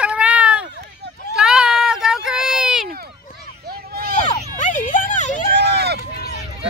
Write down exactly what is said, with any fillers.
Turn around. Go, go green.